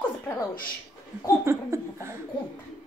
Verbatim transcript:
Conta pra ela hoje. Conta pra mim, Rafael, conta.